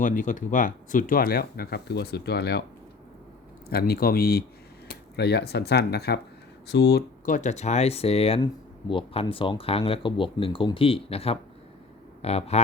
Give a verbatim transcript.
วันนี้ก็ถือว่าสุดยอดแล้วนะครับถือว่าสุดยอดแล้วอันนี้ก็มีระยะสั้นๆนะครับสูตรก็จะใช้แสนบวกพันสองครั้งแล้วก็บวกหนึ่งคงที่นะครับผ่าน